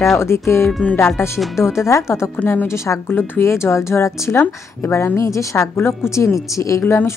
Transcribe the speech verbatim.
এটা ওদিকে ডালটা সেদ্ধ হতে থাক, ততক্ষণে আমি যে শাকগুলো ধুয়ে জল ঝরাচ্ছিলাম। এবার আমি এই যে শাকগুলো কুচিয়ে নিচ্ছি। এগুলো আমি